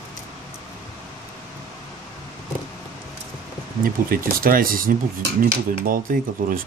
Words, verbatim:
Не путайте, старайтесь не путать, не путать болты, которые